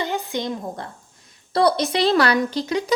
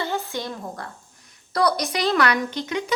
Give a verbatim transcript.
है सेम होगा, तो इसे ही मानकीकृत